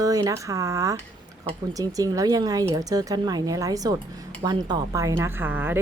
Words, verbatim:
เลยนะคะขอบคุณจริงๆแล้วยังไงเดี๋ยวเจอกันใหม่ในไลฟ์สดวันต่อไปนะคะ